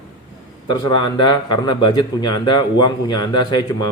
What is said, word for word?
Terserah Anda, karena budget punya Anda, uang punya Anda, saya cuma